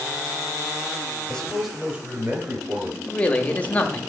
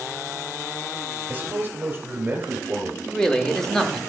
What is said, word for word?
I suppose the most romantic form of... Really, it is not.